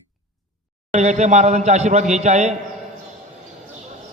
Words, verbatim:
महाराजांचा आशीर्वाद घ्यायचा आहे।